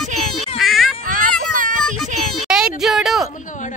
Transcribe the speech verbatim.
చూడు